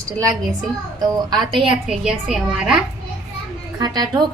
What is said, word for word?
લાગે છે. તો આ તૈયાર થઈ ગયા છે અમારા ખાટા ઢોકળા.